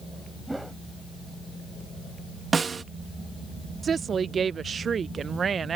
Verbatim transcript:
Cicely gave a shriek and ran